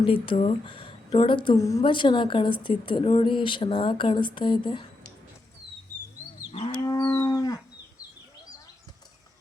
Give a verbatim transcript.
ಇತ್ತು ನೋಡೋಕೆ ತುಂಬ ಚೆನ್ನಾಗಿ ಕಾಣಿಸ್ತಿತ್ತು. ನೋಡಿ ಎಷ್ಟು ಚೆನ್ನಾಗಿ ಕಾಣಿಸ್ತಾ ಇದೆ.